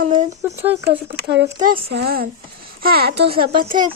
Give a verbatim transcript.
Bu toy kazı bu taraftaysan. Hə, dostlar, batay